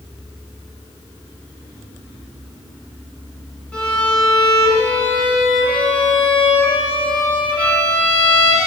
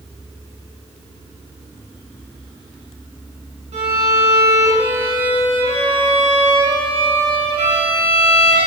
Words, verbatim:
(no speech)